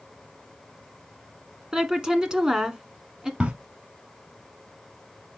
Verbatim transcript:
But I pretended to laugh, and